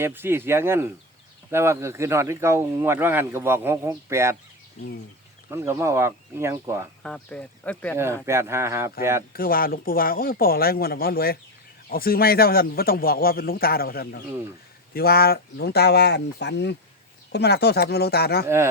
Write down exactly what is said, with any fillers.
เอฟซีเสียเงินแต่ว่าก็คือหอดที่เก่างวดว่าหันก็บอกหกหกแปดมันก็มาบอกยังกว่าห้าแปดเอ้ยแปดห้าแปดห้าห้าแปดคือว่าหลวงปู่ว่าโอ้ยปอกอะไรงวดออกมารวยเอาซื้อไม่เท่าท่านไม่ต้องบอกว่าเป็นหลวงตาเราท่านที่ว่าหลวงตาว่าฝันคนมาหนักโทษสัตว์มาหลวงตาเนาะ